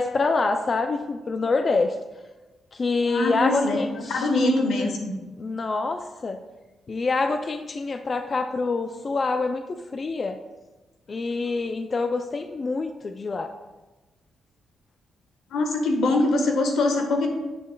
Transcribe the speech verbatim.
pra lá, sabe? Pro Nordeste. Que ah, água quentinha. Tá bonito mesmo. Nossa! E água quentinha. Pra cá, pro sul, a água é muito fria. E então eu gostei muito de lá. Nossa, que bom que você gostou. Sabe por quê?